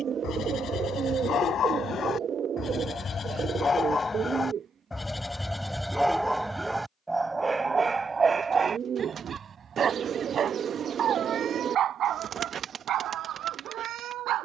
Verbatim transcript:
(no speech)